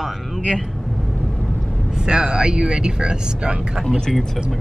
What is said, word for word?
So, are you ready for a skunk? I'm gonna take it to my